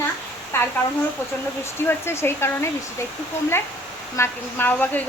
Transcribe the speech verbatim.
না, তার কারণ হলো প্রচণ্ড বৃষ্টি হচ্ছে, সেই কারণে বৃষ্টিটা একটু কমলে মাকে মা বাবাকে